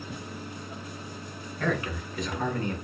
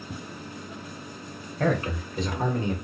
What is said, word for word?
Character is a harmony of